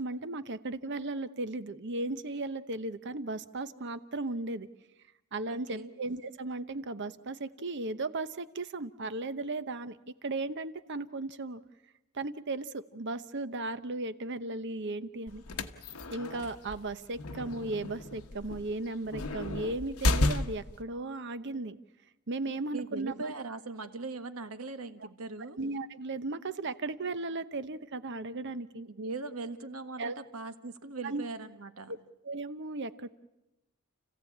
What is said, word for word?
అంటే మాకెక్కడికి వెళ్ళాలో తెలీదు. ఏం చేయాలో తెలీదు. కానీ బస్ పాస్ మాత్రం ఉండేది. అలా అని ఓకే. చెప్పి ఏం చేసామంటే ఇంకా బస్ పాస్ ఎక్కి ఏదో బస్ ఎక్కేసాం. పర్లేదులే దాని ఇక్కడేంటంటే తను కొంచెం తనకి తెలుసు బస్సు దారులు ఎటు వెళ్ళాలి ఏంటి అని. ఇంకా ఆ బస్ ఎక్కాము. ఏ బస్ ఎక్కామో, ఏ నంబర్ ఎక్కామో ఏమి తెలీదు. అది ఎక్కడో ఆగింది. ఓకే. మేమేమనుకున్నామంటే వెళ్ళిపోయారా? అసలు మధ్యలో ఏమన్నా అడగలేరా ఇంకిద్దరు? ఎవరిని అడగలేదు. మాకసలు ఎక్కడికి వెళ్ళాలో తెలీదు కదా! అడగడానికి. ఏదో వెళ్తున్నాము ఎలా అన్నట్టు ఆ పాస్ తీసుకొని అని వెళ్ళిపోయారన్నమాట. వెళ్ళిపోయాము. ఎక్కడ